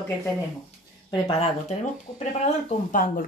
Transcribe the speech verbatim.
Lo que tenemos preparado, tenemos preparado el compango.